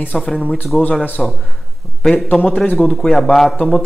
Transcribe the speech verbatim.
sofrendo muitos gols, olha só. Tomou três gols do Cuiabá, tomou